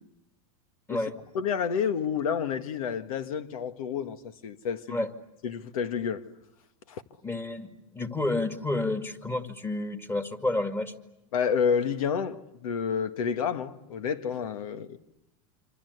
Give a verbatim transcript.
Et c'est Ouais, la première année où là, on a dit la DAZN quarante euros. Non, ça, c'est ça, c'est du, ouais. c'est du foutage de gueule. Mais du coup, euh, du coup euh, tu fais comment toi, tu, tu regardes sur quoi alors les matchs? Bah, euh, Ligue un de Telegram, hein, honnête. Hein, euh,